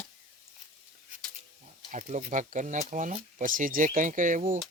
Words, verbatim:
આટલો ભાગ કરી નાખવાનો. પછી જે કંઈ કંઈ એવું